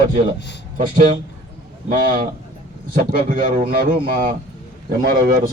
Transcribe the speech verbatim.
చేయాలి. First time మా sub collector గారు ఉన్నారు, మా ఎంఆర్ఓ గారు